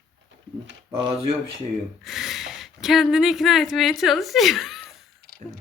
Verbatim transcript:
Ağzı yok, bir şey yok. Kendini ikna etmeye çalışıyor.